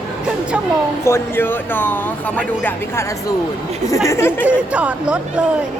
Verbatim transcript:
ครึ่งชั่วโมงคนเยอะเนาะเขามาดูดาบพิฆาตอสูรคือจอดรถเลย